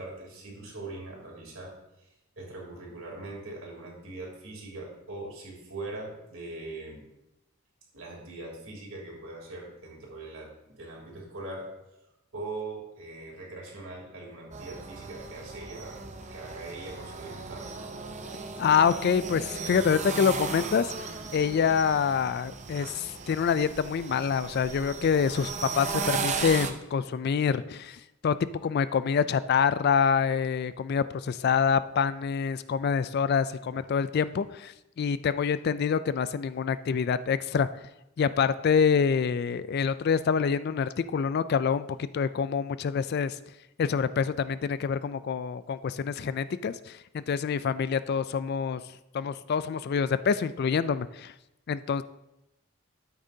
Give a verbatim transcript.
Si tu sobrina realiza extracurricularmente alguna actividad física o si fuera de la actividad física que puede hacer dentro de la- del ámbito escolar o eh, recreacional, alguna actividad física que hace ella, que haga ella con su diputado. Ah, ok, pues fíjate, ahorita que lo comentas, ella es, tiene una dieta muy mala, o sea, yo veo que sus papás le permiten consumir todo tipo como de comida chatarra, eh, comida procesada, panes, come a deshoras y come todo el tiempo, y tengo yo entendido que no hace ninguna actividad extra. Y aparte, el otro día estaba leyendo un artículo, ¿no? Que hablaba un poquito de cómo muchas veces el sobrepeso también tiene que ver como con con cuestiones genéticas. Entonces en mi familia todos somos, somos, todos somos subidos de peso, incluyéndome. Entonces,